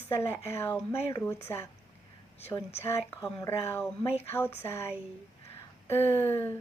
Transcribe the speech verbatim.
สระแอลไม่รู้จักชนชาติของเราไม่เข้าใจเออ